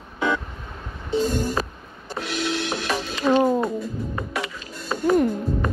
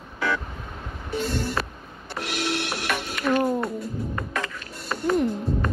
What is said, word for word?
Oh. Hmm.